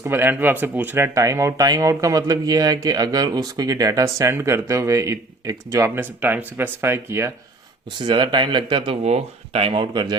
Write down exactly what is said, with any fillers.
उसके बाद एंड पे आपसे पूछ रहा है टाइम आउट। टाइम आउट का मतलब ये है कि अगर उसको ये डाटा सेंड करते हुए एक जो आपने टाइम स्पेसिफाई किया उससे ज़्यादा टाइम लगता है तो वो टाइम आउट कर जाएगा।